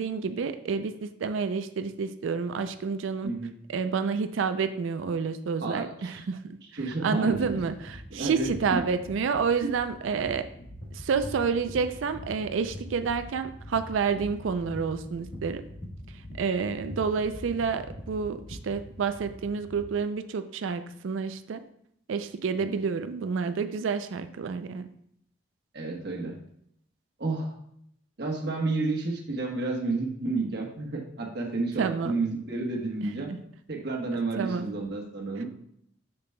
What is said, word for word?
Dediğin gibi, eee, bir sisteme eleştirisi istiyorum. "Aşkım, Hı canım." hı. eee, bana hitap etmiyor öyle sözler. A! Anladın Anladım. mı? Hiç Yani hitap etmiyor. O yüzden, eee, söz söyleyeceksem, eee, eşlik ederken hak verdiğim konular olsun isterim. Eee, dolayısıyla bu, işte, bahsettiğimiz grupların birçok şarkısına, işte, eşlik edebiliyorum. Bunlar da güzel şarkılar yani. Evet, öyle. Oh! Cansu, ben bir yürüyüşe çıkacağım. Biraz müzik dinleyeceğim. Hatta senin şu attığın Tamam. müzikleri de dinleyeceğim. Tekrardan haberleşiriz Tamam. ondan sonra onu.